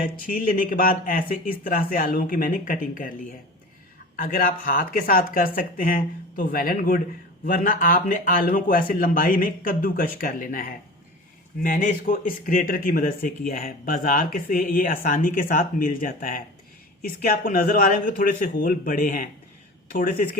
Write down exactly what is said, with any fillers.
छील लेने के बाद ऐसे इस तरह से आलूओं की मैंने कटिंग कर ली है। अगर आप हाथ के साथ कर सकते हैं तो वेल एंड गुड, वरना आपने आलूओं को ऐसे लंबाई में कद्दूकश कर लेना है। मैंने इसको इस ग्रेटर की मदद से किया है, बाजार के से ये आसानी के साथ मिल जाता है। इसके आपको नज़र आ रहे होंगे थोड़े से होल बड़े हैं, थोड़े से इसके